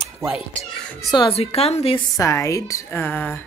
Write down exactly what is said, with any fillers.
white. So as we come this side, uh,